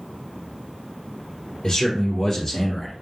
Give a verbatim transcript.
It certainly was its handwriting.